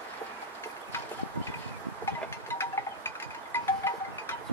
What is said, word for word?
(no speech)